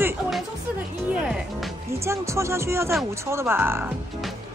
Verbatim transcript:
我连抽四个一耶！你这样戳下去要再五抽的吧？